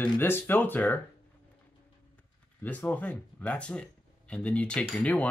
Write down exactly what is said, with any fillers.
And this filter, this little thing, that's it. And then you take your new one.